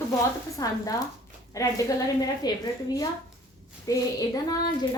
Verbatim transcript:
ਬਹੁਤ ਪਸੰਦ ਆ। ਰੈੱਡ ਕਲਰ ਮੇਰਾ ਫੇਵਰੇਟ ਵੀ ਆ ਤੇ ਇਹਦਾ ਨਾ ਜਿਹੜਾ